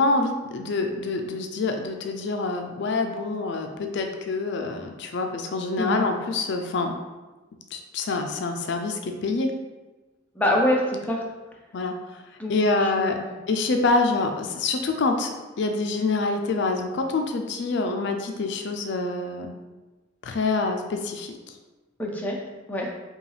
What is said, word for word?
pas envie de de de se dire de te dire, heu: «Ouais, bon, heu, peut-être que», heu, tu vois? Parce qu'en Mmh général, mh. en plus, enfin, tu c'est un c'est un service qui est payé. Bah, ouais, c'est ça. Voilà et heu Donc heu et je sais pas, genre, s surtout quand il y a des généralités, par exemple, quand on te dit, heu on m'a dit des choses, heu, très, heu, spécifiques OK, ouais.